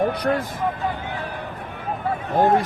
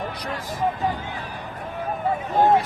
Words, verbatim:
Ultras, always